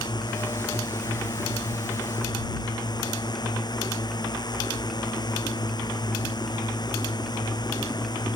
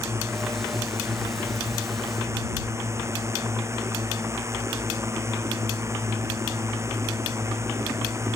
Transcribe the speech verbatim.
(no speech)